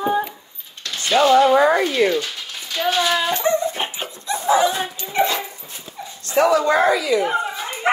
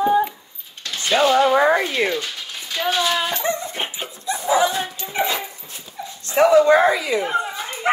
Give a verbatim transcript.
Stella, where are you? Stella. Stella, come here. Stella, where are you?